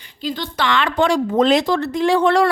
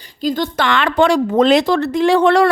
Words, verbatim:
কিন্তু তারপরে বলে তো দিলে হলো না।